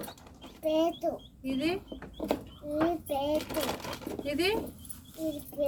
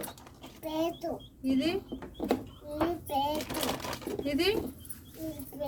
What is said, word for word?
ఇది ఇది